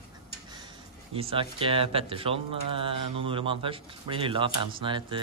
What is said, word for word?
Isak Pettersson, noen ord om han først. Blir hyllet av fansen her etter